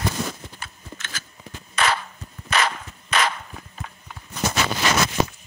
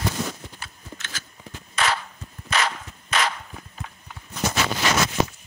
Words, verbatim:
(no speech)